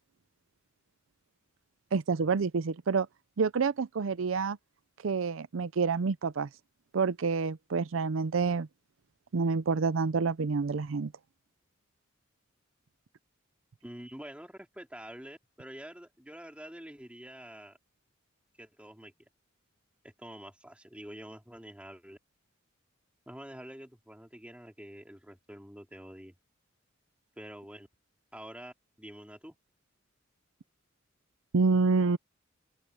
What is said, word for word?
Está súper difícil, pero yo creo que escogería que me quieran mis papás, porque pues realmente no me importa tanto la opinión de la gente. Mm, bueno, respetable, pero ya verdad- yo la verdad elegiría que todos me quieran. Es como más fácil, digo yo, más manejable. Más manejable que tus papás no te quieran a que el resto del mundo te odie. Pero bueno, ahora dime una tú. Mm,